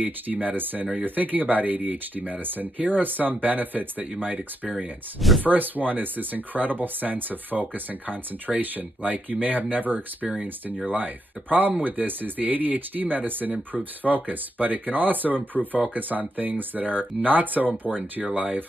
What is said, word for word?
A D H D medicine or you're thinking about A D H D medicine, here are some benefits that you might experience. The first one is this incredible sense of focus and concentration like you may have never experienced in your life. The problem with this is the A D H D medicine improves focus, but it can also improve focus on things that are not so important to your life,